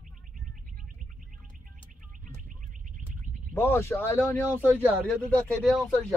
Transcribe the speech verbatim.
باشه الان یه همسای جریه ده دقیقه همسای